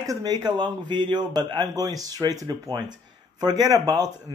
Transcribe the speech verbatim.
I could make a long video, but I'm going straight to the point. Forget about